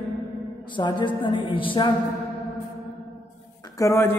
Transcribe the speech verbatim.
साजिश અને ઈર્ષા કરવા